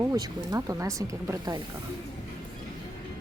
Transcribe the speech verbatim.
на тонесеньких бретельках.